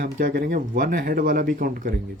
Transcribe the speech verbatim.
हम क्या करेंगे वन हेड वाला भी काउंट करेंगे।